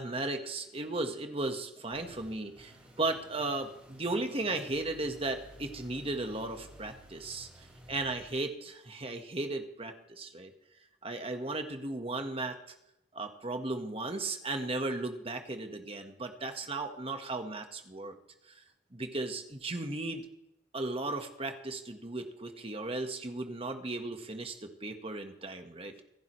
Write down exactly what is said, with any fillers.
Mathematics, it was it was fine for me, but uh, the only thing I hated is that it needed a lot of practice, and I hate I hated practice. Right, I, I wanted to do one math uh, problem once and never look back at it again. But that's now not how maths worked, because you need a lot of practice to do it quickly, or else you would not be able to finish the paper in time. Right.